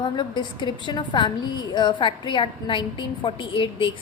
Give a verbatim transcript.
हम लोग description of family factory act nineteen forty eight देख